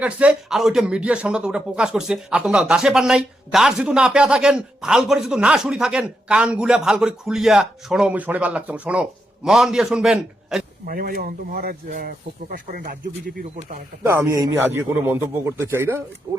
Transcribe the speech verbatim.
কাটছে আর ওইটা মিডিয়ার সামনে তো ওটা প্রকাশ করছে আর তোমরা দাসে পান নাই। দাস যেহেতু না পেয়া থাকেন, ভাল করে যেহেতু না শুনি থাকেন, কানগুলা ভাল করে খুলিয়া শোনো, আমি শোনে ভাল লাগছে, শোনো মন দিয়ে শুনবেন। মাঝে মাঝে অনন্ত মহারাজ ক্ষোভ প্রকাশ করেন রাজ্য বিজেপির উপর। আমি এই নিয়ে আজকে কোনো মন্তব্য করতে চাই না।